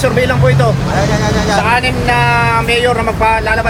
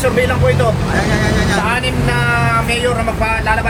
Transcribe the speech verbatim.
Survey lang po ito. Ay, ay, ay, ay, ay. Sa anim na mayor na maglalabas